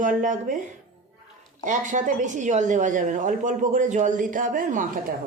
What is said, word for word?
জল লাগবে, একসাথে বেশি জল দেওয়া যাবে না, অল্প অল্প করে জল দিতে হবে আর মাখাতে হবে।